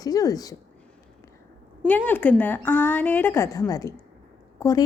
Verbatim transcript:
ചോദിച്ചു. ഞങ്ങൾക്കിന്ന് ആനയുടെ കഥ മതി. കുറേ